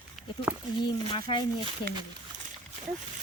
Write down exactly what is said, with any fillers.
একটু ই মাথায় নিয়ে খেয়ে নেবে।